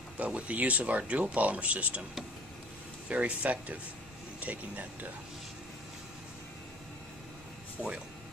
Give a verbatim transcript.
but with the use of our dual polymer system, very effective in taking that uh, oil.